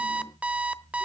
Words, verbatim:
(no speech)